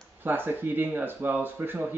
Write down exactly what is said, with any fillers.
plastic heating as well as frictional